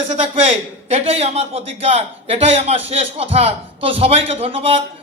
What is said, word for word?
বেঁচে থাকবে, এটাই আমার প্রতিজ্ঞা, এটাই আমার শেষ কথা। তো সবাইকে ধন্যবাদ।